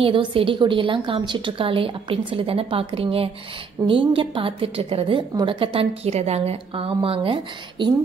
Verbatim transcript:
ஏதோ செடி கொடியெல்லாம் காமிச்சிட்டு இருக்காளே அப்படின்னு சொல்லி தானே பார்க்குறீங்க. நீங்கள் பார்த்துட்டு இருக்கிறது முடக்கத்தான் கீரை தாங்க. ஆமாங்க, இந்த